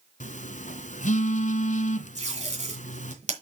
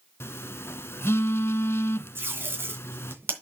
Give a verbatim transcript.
(no speech)